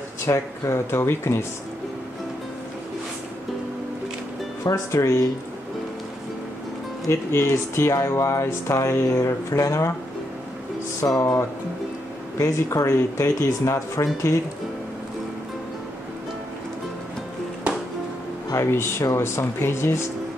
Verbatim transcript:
Check uh, the weakness. Firstly, it is D I Y style planner, so basically date is not printed. I will show some pages.